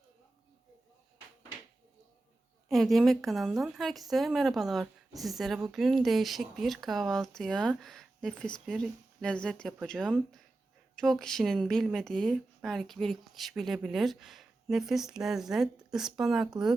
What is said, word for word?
Evde Yemek kanalından herkese merhabalar. Sizlere bugün değişik bir kahvaltıya nefis bir lezzet yapacağım. Çok kişinin bilmediği, belki bir iki kişi bilebilir. Nefis lezzet ıspanaklı